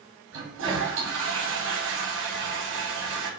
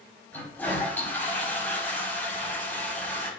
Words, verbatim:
(no speech)